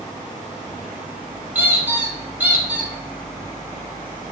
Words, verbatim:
(no speech)